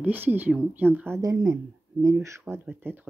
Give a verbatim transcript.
La décision viendra d'elle-même, mais le choix doit être